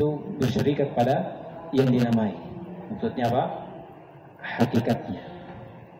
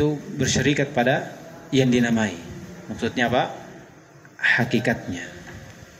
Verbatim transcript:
itu bersyarikat pada yang dinamai. Maksudnya apa? Hakikatnya.